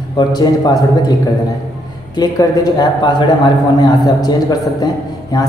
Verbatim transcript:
और change password पे click कर देना है। क्लिक कर दे जो ऐप पासवर्ड है हमारे फ़ोन में, यहाँ से आप चेंज कर सकते हैं। यहाँ